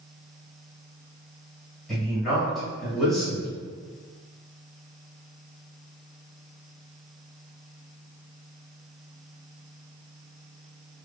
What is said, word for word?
And he knocked and listened.